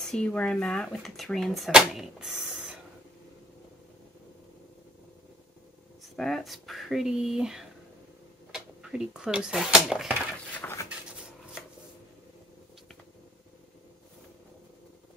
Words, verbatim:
see where I'm at with the three and seven eighths. So that's pretty, pretty close, I think.